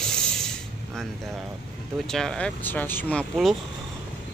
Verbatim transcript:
Mantap. Untuk C L F seratus lima puluh